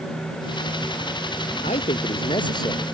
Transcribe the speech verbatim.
I think it is necessary